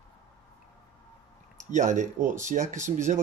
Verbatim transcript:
Yani o siyah kısım bize